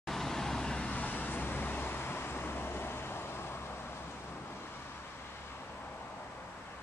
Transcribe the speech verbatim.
(no speech)